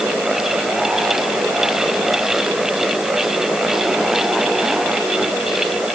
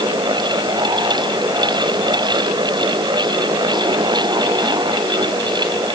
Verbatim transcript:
(no speech)